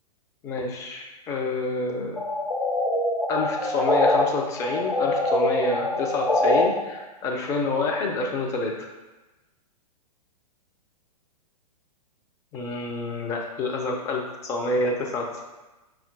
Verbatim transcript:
ماشي أه... ألف تسعمية خمسة وتسعين، ألف تسعمية تسعة وتسعين، ألفين وواحد، ألفين وتلاتة. مم، لا للأسف ألف تسعمية تسعة وتسعين.